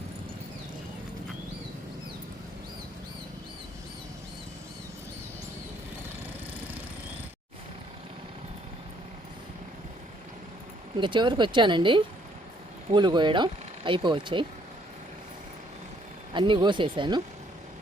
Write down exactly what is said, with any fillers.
ఇంకా చివరికి వచ్చానండి. పూలు కోయడం అయిపోవచ్చాయి, అన్నీ కోసేసాను.